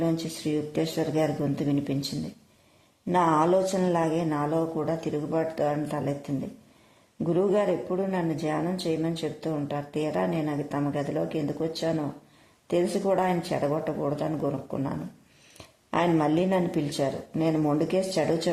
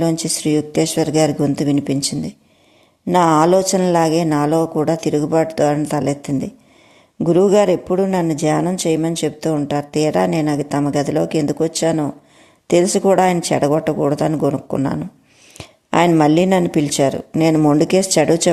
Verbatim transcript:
లోంచి శ్రీ యుక్తేశ్వర్ గారి గొంతు వినిపించింది. నా ఆలోచనలాగే నాలో కూడా తిరుగుబాటు తలెత్తింది. గురువుగారు ఎప్పుడూ నన్ను ధ్యానం చేయమని చెప్తూ ఉంటారు. తీరా నేను అది తమ గదిలోకి ఎందుకు వచ్చానో తెలిసి కూడా ఆయన చెడగొట్టకూడదని కొనుక్కున్నాను. ఆయన మళ్ళీ నన్ను పిలిచారు. నేను మొండికేసి చెడు